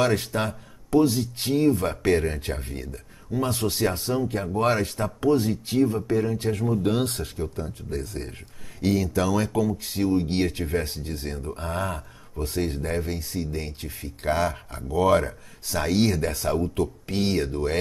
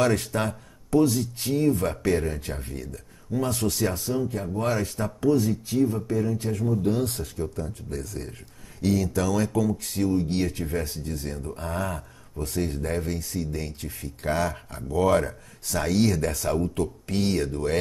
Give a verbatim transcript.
agora está positiva perante a vida. Uma associação que agora está positiva perante as mudanças que eu tanto desejo. E então é como se o guia estivesse dizendo, ah, vocês devem se identificar agora, sair dessa utopia do